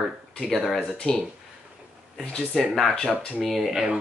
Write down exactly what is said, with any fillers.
together as a team. It just didn't match up to me, and